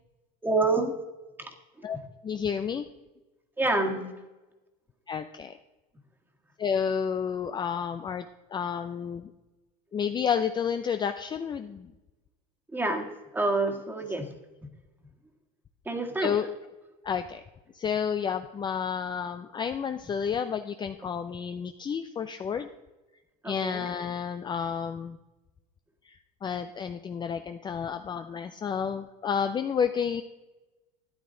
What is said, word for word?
So, You hear me? yeah, Okay. So, um, our um, maybe a little introduction with. yeah. Oh, so yes. Can you start? So, okay. So yeah, um, I'm Mancilia, but you can call me Nikki for short. Okay. And um, what anything that I can tell about myself? Uh, been working